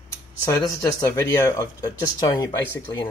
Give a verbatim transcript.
So this is just a video of just showing you basically in